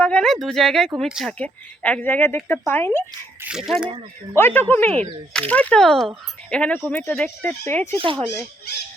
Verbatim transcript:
বাগানে দু জায়গায় কুমির থাকে, এক জায়গায় দেখতে পাইনি, এখানে ওই তো কুমির, ওই তো এখানে কুমিরটা দেখতে পেয়েছি। তাহলে